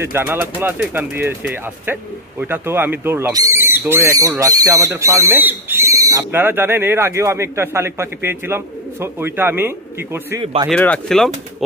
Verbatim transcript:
জানালা খোলা আছে, এখান দিয়ে সে আসছে, ওইটা তো আমি দৌড়লাম, দৌড়ে এখন রাখছে আমাদের ফার্মে। আপনারা জানেন এর আগেও আমি একটা শালিক পাখি পেয়েছিলাম, ওইটা আমি কি করছি বাহিরে রাখছিলাম।